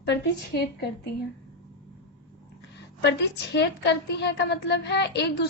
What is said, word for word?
प्रतिच्छेद करती हैं। प्रतिच्छेद करती हैं का मतलब है एक दूसरे